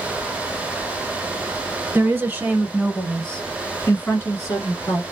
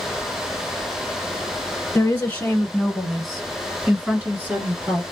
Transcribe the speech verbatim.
There is a shame of nobleness, confronting sudden plight.